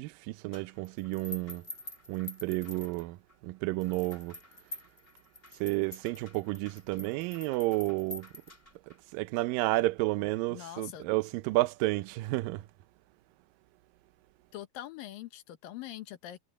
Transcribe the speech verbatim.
difícil, né, de conseguir um, um emprego, um emprego novo. Você sente um pouco disso também, ou... É que na minha área, pelo menos, Nossa, eu, eu sinto bastante. Totalmente, totalmente. Até